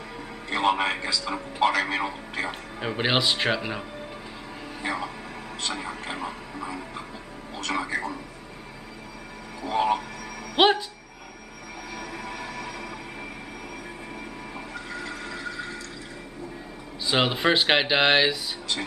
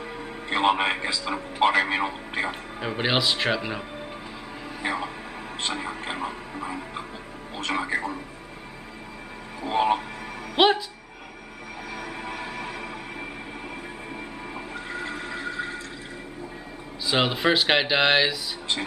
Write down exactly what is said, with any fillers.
Tilanne ei kestänyt kuin pari minuuttia. Everybody else is trapped now. Joo, sen jälkeen mä näin, että Uusimäki on kuolla. What? So the first guy dies.